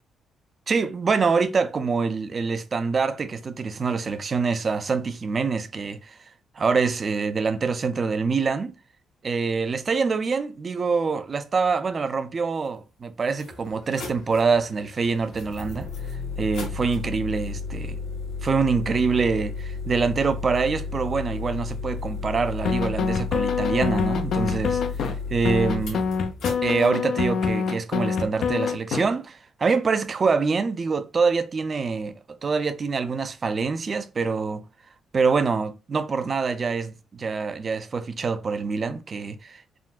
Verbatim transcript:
Sí, bueno, ahorita como el, el estandarte que está utilizando la selección es a Santi Jiménez, que ahora es eh, delantero centro del Milan. Eh, le está yendo bien, digo, la estaba, bueno, la rompió, me parece que como tres temporadas en el Feyenoord en Holanda. Eh, fue increíble, este, fue un increíble delantero para ellos, pero bueno, igual no se puede comparar la liga holandesa con la italiana, ¿no? Entonces, em, eh, ahorita te digo que, que es como el estandarte de la selección. A mí me parece que juega bien, digo, todavía tiene, todavía tiene algunas falencias, pero, pero bueno, no por nada ya es, ya, ya es- fue fichado por el Milan, que